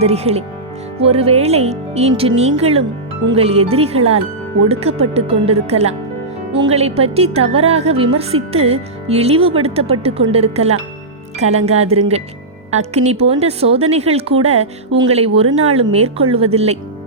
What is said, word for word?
சகோதரிகளே, ஒருவேளை இன்று நீங்களும் உங்கள் எதிரிகளால் ஒடுக்கப்பட்டு கொண்டிருக்கலாம். உங்களை பற்றி தவறாக விமர்சித்து இழிவுபடுத்தப்பட்டு கொண்டிருக்கலாம். கலங்காதிருங்கள். அக்கினி போன்ற சோதனைகள் கூட உங்களை ஒரு நாளும் மேற்கொள்வதில்லை.